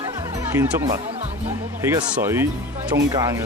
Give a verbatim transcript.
建築物喺個水中間嘅。